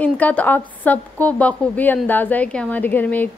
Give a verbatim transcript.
इनका तो आप सबको बखूबी अंदाज़ा है कि हमारे घर में एक